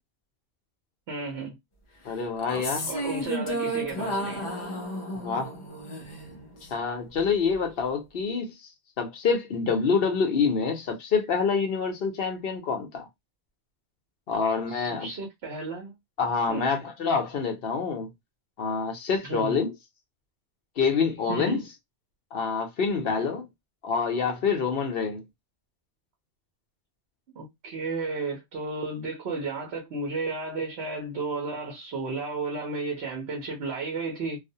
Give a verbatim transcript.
हुँ, हुँ। अरे वाह I'll यार! और see उनसे the ज़्यादा किसी के dark पास नहीं है। वाह! clouds. अच्छा, चलो ये बताओ कि सबसे डब्ल्यूडब्ल्यूई में सबसे पहला यूनिवर्सल चैंपियन कौन था? और मैं अब सबसे पहला हाँ, मैं हुँ, आपको चलो ऑप्शन देता हूँ। अ, सेथ हुँ, हुँ, रॉलिन्स, केविन हुँ। ओवेन्स, अ, फिन बैलो और या फिर रोमन रेन। ओके, तो देखो जहाँ तक मुझे याद है शायद दो हज़ार सोलह-वोलह में ये चैंपियनशिप लाई गई थी।